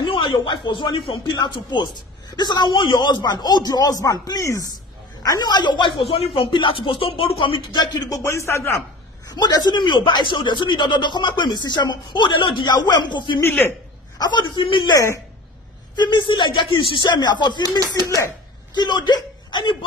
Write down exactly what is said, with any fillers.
You and your wife was running from pillar to post. This is I want your husband. Hold your husband, please. I knew how your wife was running from pillar to post. Don't bother coming to get to the Instagram. Mo de tuni mi o ba ise o de tuni dododo ko ma pe mi sise mo. O de lo di yawo e mu ko fi mi le. Afọ di fi mi le. Fi mi sílẹ̀ jẹ́ kí n ṣiṣẹ́ mi afọ fi mi sílẹ̀. Kí ló dé? Any